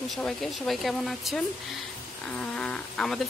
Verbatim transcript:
সবাইকে সবাই কেমন আছেন? আমাদের